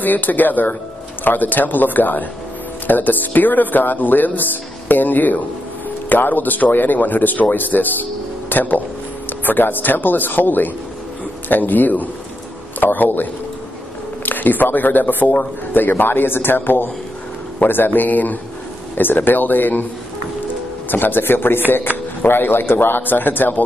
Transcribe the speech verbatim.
You together are the temple of God, and that the Spirit of God lives in you. God will destroy anyone who destroys this temple. For God's temple is holy, and you are holy. You've probably heard that before, that your body is a temple. What does that mean? Is it a building? Sometimes they feel pretty thick, right? Like the rocks on a temple.